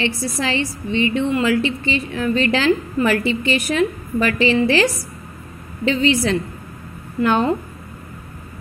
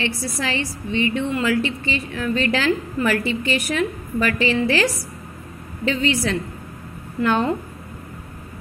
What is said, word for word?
exercise we do multiplication, uh, we done multiplication, but in this division. Now